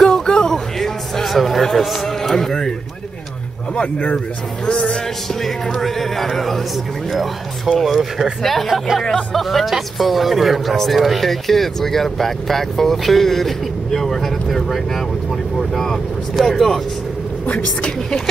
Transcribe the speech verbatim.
Go, go! I'm so nervous. I'm very... I'm not nervous. I'm just... I don't know how this is gonna go. Pull over. No. Just pull over and just be like, hey kids, we got a backpack full of food. Yo, we're headed there right now with twenty-four dogs. We're scared. Dogs. We're scared.